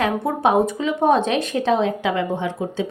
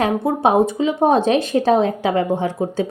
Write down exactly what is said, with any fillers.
শ্যাম্পুর পাউচগুলো পাওয়া যায় সেটাও একটা ব্যবহার করতে পারেন।